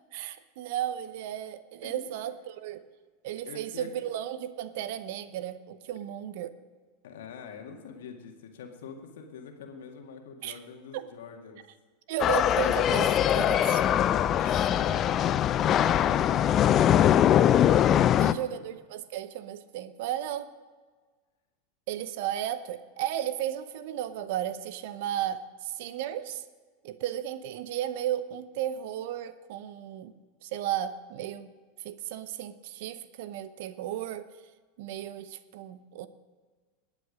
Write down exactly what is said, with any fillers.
Não, ele é, ele é só ator. Ele Eu fez o tinha. vilão de Pantera Negra, o Killmonger. Ah, eu não sabia disso. Eu tinha absoluta certeza que era o mesmo Michael Jordan dos Jordans. Jogando dos Jordans. Mano, e jogador de basquete ao mesmo tempo. Ah, não. Ele só é ator. É, ele fez um filme novo agora, se chama Sinners. E pelo que eu entendi, é meio um terror com, sei lá, meio ficção científica, meio terror, meio tipo